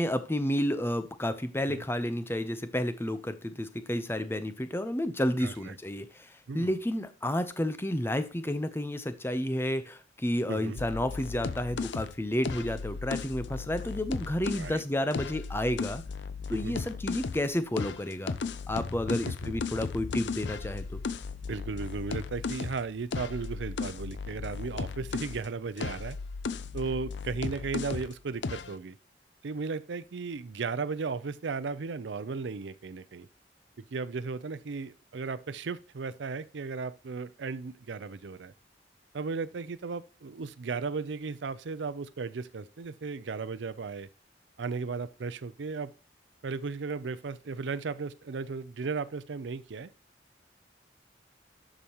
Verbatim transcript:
अपनी मील अ, काफ़ी पहले खा लेनी चाहिए, जैसे पहले के लोग करते थे, इसके कई सारे बेनिफिट हैं और हमें जल्दी सोना करेक्ट। चाहिए। हुँ, लेकिन आजकल की लाइफ़ की कहीं न कहीं ये सच्चाई है कि अ, हुँ, हुँ। इंसान ऑफ़िस जाता है तो काफ़ी लेट हो जाता है और ट्रैफ़िक में फँस रहा है, तो जब वो घर ही दस ग्यारह बजे आएगा, तो हुँ, ये हुँ। सब चीज़ें कैसे फ़ॉलो करेगा? आप अगर इस पे भी थोड़ा कोई टिप देना चाहें तो? बिल्कुल, बिल्कुल, मुझे लगता है कि हाँ, ये तो आपने बिल्कुल सही बात बोली कि अगर आदमी ऑफ़िस से ही ग्यारह बजे आ रहा है, तो कहीं न कहीं ना भई उसको दिक्कत होगी। लेकिन मुझे लगता है कि ग्यारह बजे ऑफ़िस से आना भी ना नॉर्मल नहीं है कहीं न कहीं। क्योंकि अब जैसे होता है ना कि अगर आपका शिफ्ट वैसा है कि अगर आप एंड ग्यारह बजे हो रहा है, तब मुझे लगता है कि तब आप उस ग्यारह बजे के हिसाब से तो आप उसको एडजस्ट कर सकते हैं। जैसे ग्यारह बजे आप आए, आने के बाद आप फ्रेश होके आप पहले कुछ अगर ब्रेकफ़ास्ट या फिर लंच आपने उस लंच डिनर आपने उस टाइम नहीं किया है,